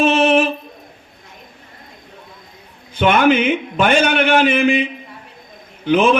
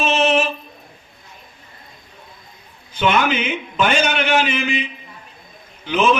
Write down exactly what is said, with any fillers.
స్వామి బయలనగానేమి? లోబ